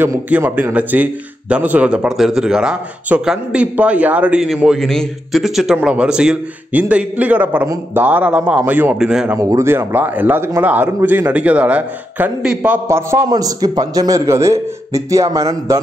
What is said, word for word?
முக்கியம் அப்படின்னு நினைச்சு தனுஷ் இந்த படத்தை எடுத்துருக்காராம். ஸோ கண்டிப்பாக யாரடி நீ மோகினி, திருச்சிற்றம்பலம் வரிசையில் இந்த இட்லி கடை படமும் தாராளமாக அமையும் அப்படின்னு நம்ம உறுதியாக நம்பலாம். எல்லாத்துக்கும் மேலே அருண் விஜய் நடிக்கிறதால கண்டிப்பாக பர்ஃபார்மன்ஸுக்கு பஞ்சமே இருக்காது. நித்யா மேனன், தனுஷ்